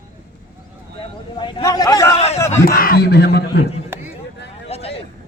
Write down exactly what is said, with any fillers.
Vicky Mehmed को